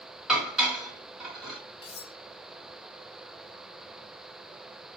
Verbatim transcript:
(no speech)